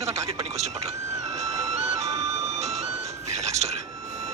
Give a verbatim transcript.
தான் டார்கெட் பண்ணி क्वेश्चन பண்றான். ரிலாக்ஸ்டா இரு.